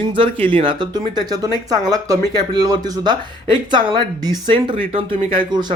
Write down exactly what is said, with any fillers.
जर केली ना तर तुम्ही त्याच्यातून एक चांगला कमी कॅपिटलवरती सुद्धा एक चांगला डिसेंट रिटर्न तुम्ही काय करू शकता